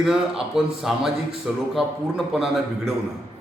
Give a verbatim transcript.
आपण सामाजिक सलोखा पूर्णपणाने बिघडवणं